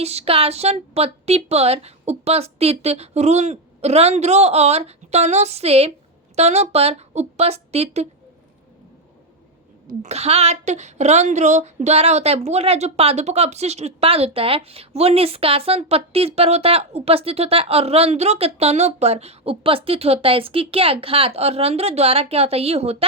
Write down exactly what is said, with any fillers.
निष्कासन पत्ती पर उपस्थित रंध्रों और तनों से तनों पर उपस्थित घात रंध्रों द्वारा होता है। बोल रहा है जो पादपों का अपशिष्ट उत्पाद होता है वो निष्कासन पत्ती पर होता है उपस्थित होता है और रंध्रों के तनों पर उपस्थित होता है। इसकी क्या घात और रंध्रों द्वारा क्या होता है ये होता